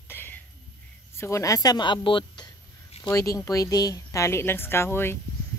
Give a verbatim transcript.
So kung asa maabot, pwedeng pwede, tali lang sa kahoy.